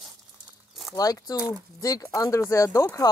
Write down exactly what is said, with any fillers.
like to dig under their dog house.